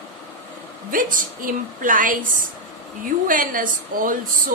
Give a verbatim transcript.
which implies U N is also